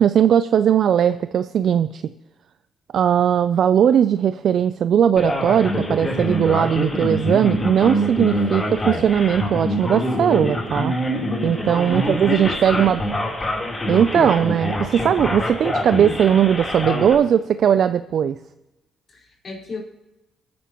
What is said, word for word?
Eu sempre gosto de fazer um alerta, que é o seguinte: uh, valores de referência do laboratório, que aparece ali do lado do teu exame, não significa funcionamento ótimo da célula, tá? Então, muitas vezes a gente pega uma... Então, né? Você sabe, você tem de cabeça aí o número da sua B doze ou você quer olhar depois? É que eu